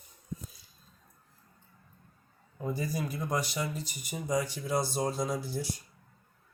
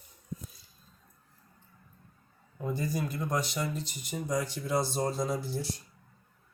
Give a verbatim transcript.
Ama dediğim gibi başlangıç için belki biraz zorlanabilir.